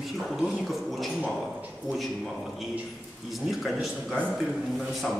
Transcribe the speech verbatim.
Художников очень мало, очень мало. И из них, конечно, Гампель, ну, наверное, самый